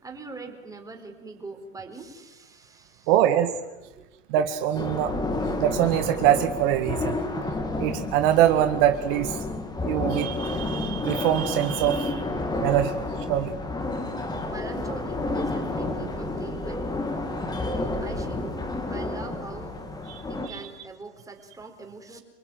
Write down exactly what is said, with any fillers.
Have you read Never Let Me Go by him? Oh yes, that's one. uh, That's one is a classic for a reason. It's another one that leaves you with profound sense of melancholy. Melancholy is definitely a theme with Aishin. I love how he can evoke such strong emotions.